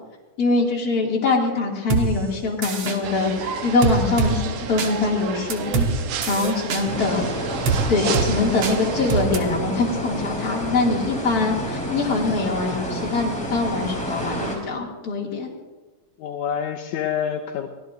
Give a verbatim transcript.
因为就是一旦你打开那个游戏，我感觉我的一个晚上的心思都是在游戏里，然后只能等，对，只能等那个罪恶点，然后再凑上它。那你一般，你好像也玩游戏，那你一般玩什么玩的比较多一点？我玩一些可